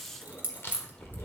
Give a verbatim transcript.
(no speech)